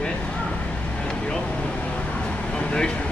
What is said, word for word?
And the ultimate uh, foundation